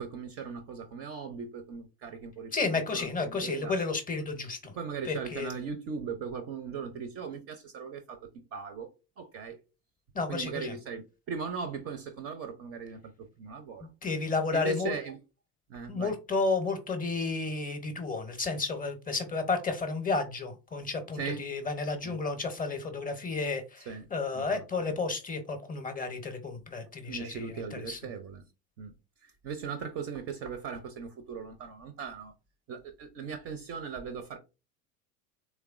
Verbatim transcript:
puoi cominciare una cosa come hobby, poi com carichi un po' di Sì, ma è così, no, è così, quello è lo spirito giusto, Poi magari c'hai il canale perché YouTube e poi qualcuno un giorno ti dice: "Oh, mi piace 'sta roba che hai fatto, ti pago." Okay. no, Quindi così, magari così. sai, prima un hobby, poi un secondo lavoro, poi magari diventa il tuo primo lavoro. Devi E lavorare invece mol in eh, vai. molto, molto di, di tuo, nel senso che, per esempio, parti a fare un viaggio, cominci appunto, Sì. ti vai nella giungla, cominci a fare le fotografie Sì, eh, e poi le esatto. posti e qualcuno magari te le compra e ti dice Invece sì, mi l'utile è interessa. dilettevole. Mh. Invece un'altra cosa che mi piacerebbe fare, questo in un futuro lontano lontano, la, la- la mia pensione la vedo fare